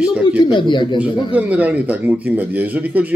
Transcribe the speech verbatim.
No, multimedia generalnie. Bo generalnie tak, multimedia. Jeżeli chodzi